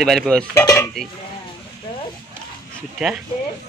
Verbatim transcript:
Balik bos nanti sudah.